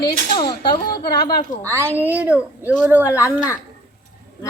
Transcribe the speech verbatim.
ఇష్టం తగు రాబాకు ఆయన ఈడు ఎవరు వాళ్ళ అన్న